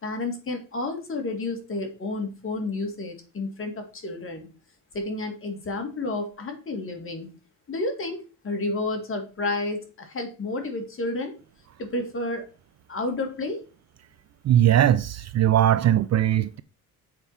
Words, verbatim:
Parents can also reduce their own phone usage in front of children, setting an example of active living. Do you think rewards or prize help motivate children to prefer outdoor play? Yes, rewards and praise